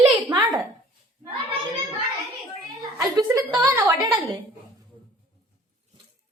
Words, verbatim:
ಮಾಡ ಅಲ್ಲಿ ಬಿಸಿಲಿಗೆ ತಗೋ ನಾ ಒಡ್ಯಾಡಂಗ್ಲಿ